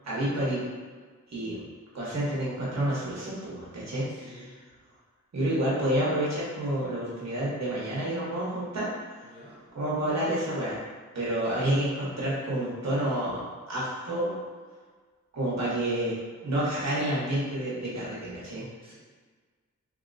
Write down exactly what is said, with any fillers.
આવી પડી e constante encontrar una solución, pues, weón, ¿cachai? Yo creo que igual podríamos aprovechar como la oportunidad de mañana que nos vamos a juntar, como para hablar de esa weá. Pero habría que encontrar como un tono apto como para que no cagar el ambiente de, de carrete, ¿cachai?